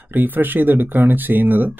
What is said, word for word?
Refresh ചെയ്തെടുക്കുകയാണ് ചെയ്യുന്നത്.